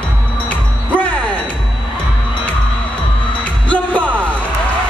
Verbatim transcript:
Brad Lombard.